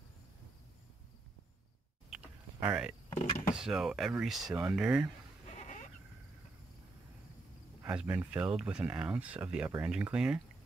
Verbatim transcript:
Alright, so every cylinder has been filled with an ounce of the upper engine cleaner.